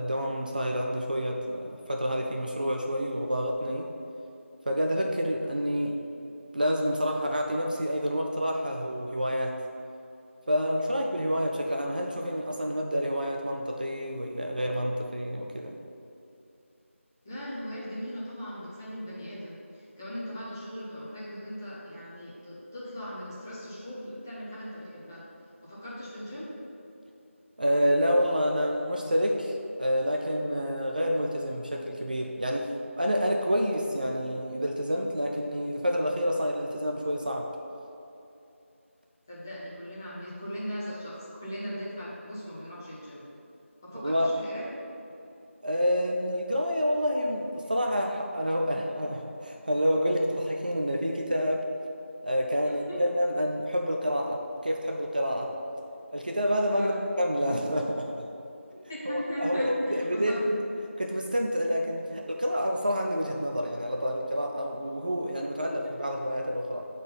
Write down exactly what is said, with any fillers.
الدوام صار لي عنده شوية الفترة هذه في مشروع شوي وضاغطني، فقاعد أفكر أني لازم صراحة أعطي نفسي أيضا وقت راحة وهوايات. فمش رأيك بالهوايات بشكل عام؟ هل تشوفين أصلا مبدأ الهوايات منطقي ولا غير منطقي وكذا؟ لا، الهوايات جميلة طبعًا وبتسلي البني آدم، كمان أنت بعد الشغل بتبقى محتاج إنك أنت يعني ت تطلع من stress الشغل تعمل حاجة أنت بتحبها، ما فكرتش في الgym؟ أه لا والله أنا مشترك، أه لكن أه غير ملتزم بشكل كبير يعني. أنا أنا كويس يعني إذا التزمت، لكني الفترة الأخيرة صاير الالتزام شوي صعب. صدّقني كلنا عاملين كلنا نفس الشخص، كلنا بندفع فلوس وما بنروحش الgym. ما فكرتش في والله القراية؟ آه، القراية والله الصراحة أنا هو أنا لو أقول لك تضحكين إن في كتاب آه، كان يتكلم عن حب القراءة وكيف تحب القراءة. الكتاب هذا ما قد كمله. هو هو بديت كنت كنت مستمتع، لكن القراءة صراحة عندي وجهة نظر يعني على طاري القراءة، وهو يعني متعلق ببعض الهوايات الأخرى.